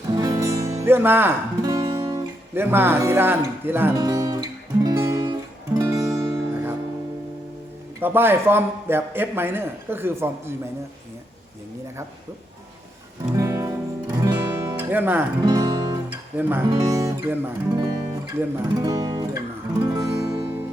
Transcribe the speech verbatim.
เลื่อนมาเลื่อนมาที่ด้านที่ด้านนะครับต่อไปฟอร์มแบบ F minor ก็คือฟอร์ม E minor อย่างเงี้ยอย่างนี้นะครับปุ๊บเลื่อนมาเลื่อนมาเลื่อนมาเลื่อนมาเลื่อนมา